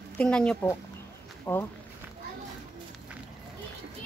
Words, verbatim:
Tingnan nyo po. Oh.